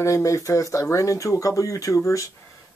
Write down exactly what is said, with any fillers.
May fifth, I ran into a couple YouTubers